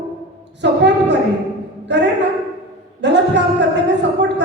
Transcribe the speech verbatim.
support करे करे ना, गलत काम करने में सपोर्ट